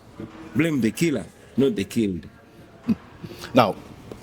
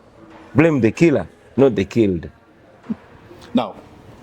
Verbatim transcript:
Blame the killer, not the killed. Now,